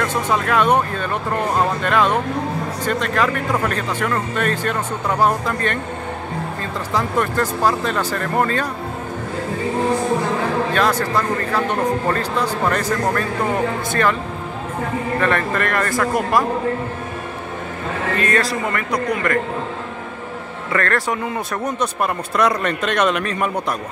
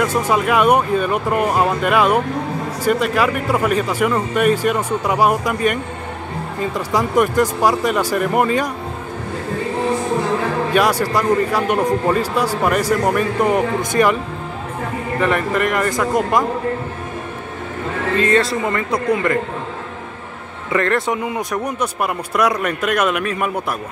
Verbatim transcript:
Nelson Salgado y del otro abanderado. Siete árbitros, felicitaciones, ustedes hicieron su trabajo también. Mientras tanto, esta es parte de la ceremonia. Ya se están ubicando los futbolistas para ese momento crucial de la entrega de esa copa. Y es un momento cumbre. Regreso en unos segundos para mostrar la entrega de la misma al Motagua.